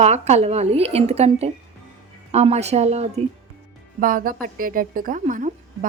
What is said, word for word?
బాగా కలవాలి, ఎందుకంటే ఆ మసాలా అది బాగా పట్టేటట్టుగా మనం